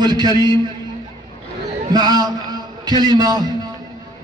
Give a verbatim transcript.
الكريم مع كلمة